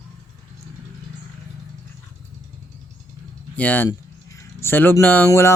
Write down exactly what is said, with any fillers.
Yan. Sa loob ng wala